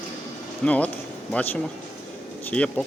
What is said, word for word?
Ну от, бачимо, чи є показ.